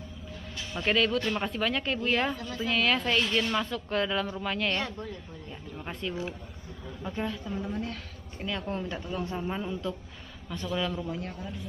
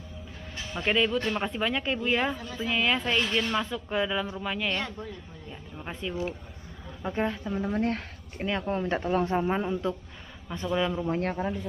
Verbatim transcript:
Oke deh Ibu, terima kasih banyak ya Ibu ya. Waktunya ya, saya izin masuk ke dalam rumahnya ya. Ya, boleh, boleh. Ya, terima kasih Bu. Oke lah teman-teman ya. Ini aku mau minta tolong Salman untuk masuk ke dalam rumahnya karena di